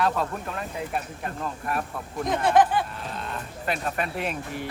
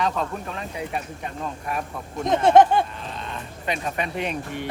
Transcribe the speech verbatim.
ขอบคุณกำลังใจจากพี่จากน้องครับขอบคุณแฟนคลับแฟนเพลงที่